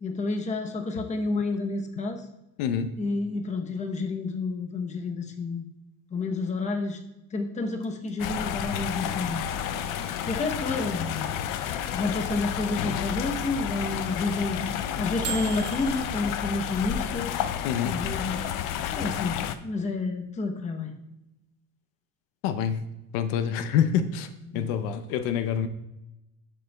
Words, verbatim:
Então aí já, só que eu só tenho uma ainda nesse caso, Uhum. e, e pronto, e vamos gerindo, vamos gerindo assim, pelo menos os horários, tem- estamos a conseguir gerir os horários dos dois. E o resto, olha, vão passando as coisas na cabeça, vão, dizem, às vezes também na matina, quando as turmas são mistas, às Uhum. vezes, é assim, mas é tudo a correr bem. Tá bem. Pronto, olha. Então vá. Eu tenho agora